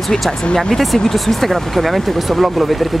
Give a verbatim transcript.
Cioè, se mi avete seguito su Instagram, perché ovviamente questo vlog lo vedrete